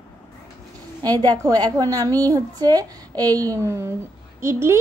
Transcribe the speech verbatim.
এই দেখো এখন আমি হচ্ছে এই ইডলি